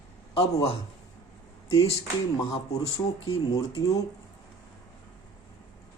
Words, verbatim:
अब वह देश के महापुरुषों की मूर्तियों